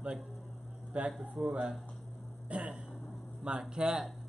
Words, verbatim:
like back before that, my cat